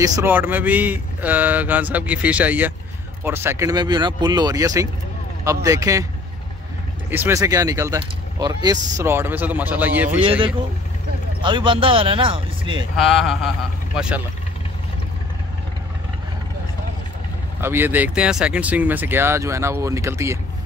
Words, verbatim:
इस रॉड में भी खान साहब की फ़िश आई है और सेकंड में भी ना पुल हो रही है सिंग। अब देखें इसमें से क्या निकलता है। और इस रॉड में से तो माशाल्लाह ये फिश ये देखो अभी बंदा वाला ना इसलिए। हाँ हाँ हाँ हाँ माशाल्लाह। अब ये देखते हैं सेकंड स्विंग में से क्या जो है ना वो निकलती है।